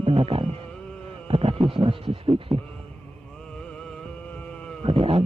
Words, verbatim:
να κάνεις. Θα καθίσεις να στις δείξει.